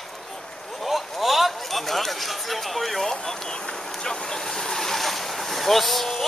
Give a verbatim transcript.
Kuss.